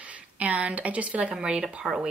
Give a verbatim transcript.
and I just feel like I'm ready to part ways